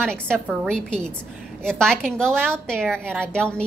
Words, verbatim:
except for repeats. If I can go out there and I don't need